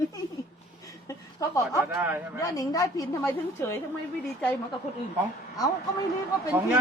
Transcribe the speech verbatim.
เขาบอกเอ้าย่าหนิงได้พินทำไมถึงเฉยทำไมไม่ดีใจเหมือนกับคนอื่นเอ้าก็ไม่เรียกว่าเป็นพิน